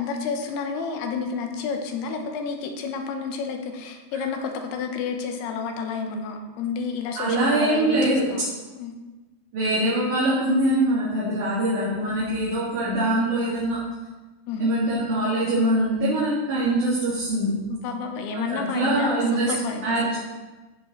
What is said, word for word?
అందరు చేస్తున్నారని అది నీకు నచ్చి వచ్చిందా? లేకపోతే నీకు చిన్నప్పటి నుంచి లైక్ ఏదన్నా కొత్త కొత్తగా క్రియేట్ చేసే అలవాటు అలా ఏమన్నా ఉండి ఇలా అలా సోషల్ మీడియా ఏం క్రియేట్ లేదు. చేస్తున్నావు? వేరే వాళ్ళకు ఉంది అని మనకు అది రాదు కదండి. మనకి ఏదో ఒక దానిలో ఏదన్నా ఏమంటారు నాలెడ్జ్ ఏమైనా ఉంటే మనకు ఇంట్రెస్ట్ వస్తుంది. ఏమన్నా అట్లా పాయింట్ సూపర్ ఇంట్రెస్ట్ పాయింట్ అసలు.